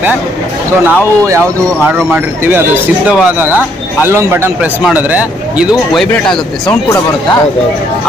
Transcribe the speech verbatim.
So ನಾವು ಯಾವುದು order ಮಾಡಿರ್ತೀವಿ ಅದು ಸಿದ್ಧವಾದಾಗ ಅಲ್ಲೊಂದು ಬಟನ್ ಪ್ರೆಸ್ ಮಾಡಿದ್ರೆ ಇದು ವೈಬ್ರೇಟ್ ಆಗುತ್ತೆ, ಸೌಂಡ್ ಕೂಡ ಬರುತ್ತಾ.